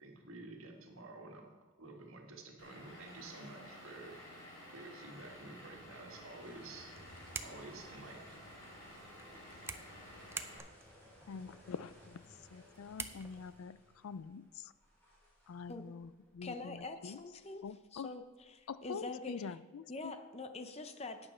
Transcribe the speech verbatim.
think, read it again tomorrow when I'm a little bit more distant from it. But thank you so much for, for your feedback and your breakdown. It's always, always enlightening. Thank you. So if there are any other comments, I oh, will. Can I add something? Oh, so, of is course, that, yeah, no, it's just that